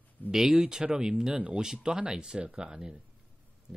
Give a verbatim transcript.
내 의처럼 입는 옷이 또 하나 있어요. 그 안에는.